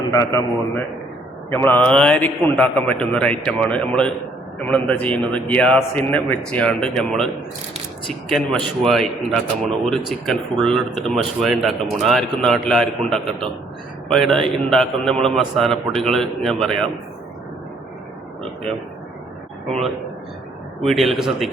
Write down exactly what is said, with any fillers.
ഉണ്ടാക്കാൻ പോകുന്ന നമ്മൾ ആർക്കും ഉണ്ടാക്കാൻ പറ്റുന്ന ഒരു ഐറ്റമാണ്. നമ്മൾ നമ്മളെന്താ ചെയ്യുന്നത്, ഗ്യാസിനെ വെച്ചുകൊണ്ട് നമ്മൾ ചിക്കൻ മഷുവായി ഉണ്ടാക്കാൻ പോകണം. ഒരു ചിക്കൻ ഫുള്ള് എടുത്തിട്ട് മഷുവായി ഉണ്ടാക്കാൻ പോകണം. ആർക്കും നാട്ടിൽ ആർക്കും ഉണ്ടാക്കട്ടോ. അപ്പോൾ ഇവിടെ ഉണ്ടാക്കുന്ന നമ്മൾ മസാലപ്പൊടികൾ ഞാൻ പറയാം. ഓക്കെ, നമ്മൾ വീഡിയോയിലേക്ക് ശ്രദ്ധിക്കാം.